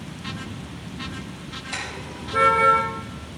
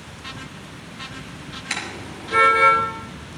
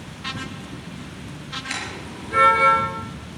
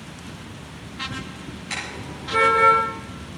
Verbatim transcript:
(no speech)